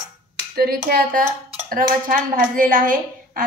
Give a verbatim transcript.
तर इथे आता रवा छान भाजलेला आहे।